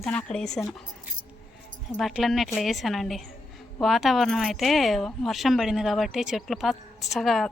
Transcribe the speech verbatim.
కానీ అక్కడ వేసాను బట్టలన్నీ ఇట్లా వేసానండి. వాతావరణం అయితే వర్షం పడింది కాబట్టి చెట్లు పచ్చగా